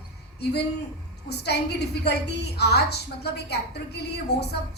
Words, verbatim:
even उस time की difficulty आज मतलब एक एक्टर के लिए वो सब